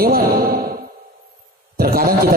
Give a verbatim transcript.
hewan. Terkadang kita